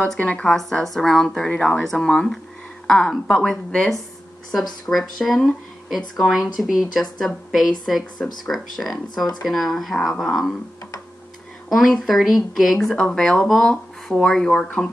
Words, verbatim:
It's going to cost us around thirty dollars a month. Um, but with this subscription, it's going to be just a basic subscription. So it's going to have um, only thirty gigs available for your company.